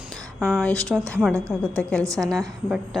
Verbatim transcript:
ಎಷ್ಟು ಅಂತ ಮಾಡೋಕ್ಕಾಗುತ್ತೆ ಕೆಲಸನ. ಬಟ್